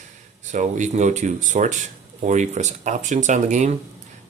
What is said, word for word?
So you can go to Sort, or you press Options on the game,